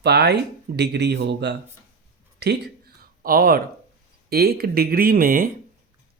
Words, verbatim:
Pi degree होगा, ठीक। और एक डिग्री में